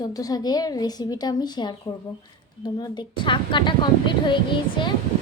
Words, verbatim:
সদ্য শাকের রেসিপিটা আমি শেয়ার করব। তোমরা দেখ শাক কাটা কমপ্লিট হয়ে গিয়েছে।